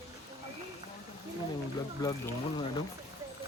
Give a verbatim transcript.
Vlog-vlog dong muna dong.